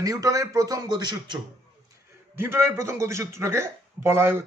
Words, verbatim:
নিউটনের প্রথম গতিসূত্র নিউটনের প্রথম গতিসূত্রটাকে বলা হয়